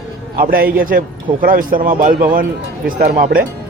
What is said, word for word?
આપણે આવી ગયા છે ખોખરા વિસ્તારમાં, બાલભવન વિસ્તારમાં આપણે